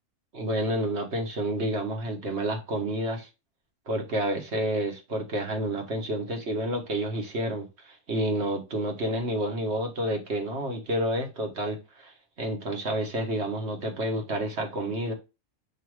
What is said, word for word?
Bueno, en una pensión, digamos, el tema de las comidas, porque a veces, porque ajá, en una pensión te sirven lo que ellos hicieron y no, tú no tienes ni voz ni voto de que no, y quiero esto, tal. Entonces a veces, digamos, no te puede gustar esa comida.